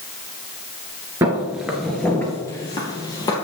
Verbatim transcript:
(no speech)